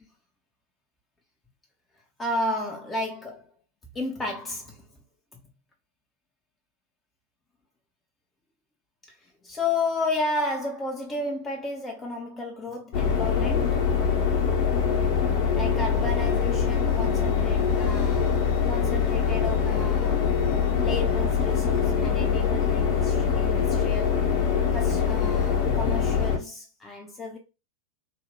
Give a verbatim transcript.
uh, like impacts. So yeah, as a positive impact is economical growth, employment, like urbanization, concentrate, uh, concentrated on uh, labor resource and enable the industri- industrial, cus- uh, commercials and service